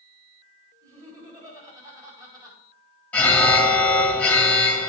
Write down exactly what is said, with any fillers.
(no speech)